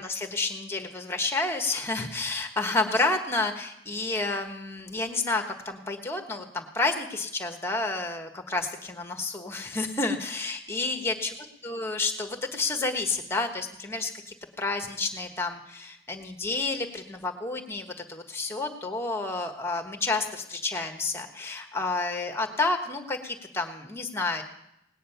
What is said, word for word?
на следующей неделе возвращаюсь обратно, и м, я не знаю, как там пойдет, но вот там праздники сейчас, да, как раз-таки на носу. И я чувствую, что вот это все зависит, да, то есть, например, если какие-то праздничные там э, недели, предновогодние, вот это вот все, то а, мы часто встречаемся. А, а так, ну, какие-то там, не знаю,